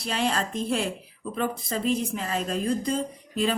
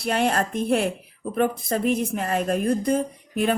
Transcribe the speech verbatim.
समस्याएं आती है। उपरोक्त सभी जिसमें आएगा युद्ध,